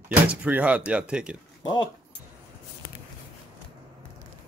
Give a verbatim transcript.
Yeah, it's pretty hot. Yeah, take it. Fuck.